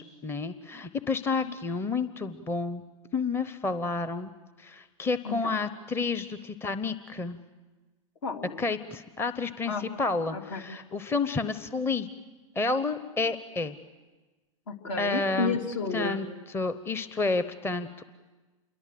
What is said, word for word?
né. E depois está aqui um muito bom que me falaram, que é com Então, a atriz do Titanic, a qual? Kate, a atriz Ah, principal. ok, O filme chama-se Lee, L E E. ok, não Hã, conheço. portanto, isto é, portanto